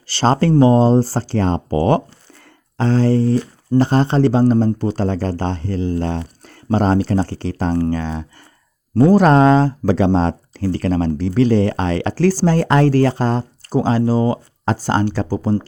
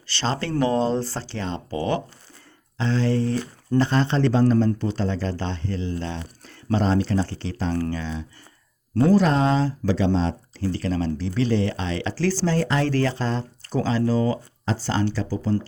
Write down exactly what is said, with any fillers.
shopping mall sa Quiapo ay nakakalibang naman po talaga dahil uh, marami ka nakikitang uh, mura, bagamat hindi ka naman bibili, ay at least may idea ka kung ano at saan ka pupunta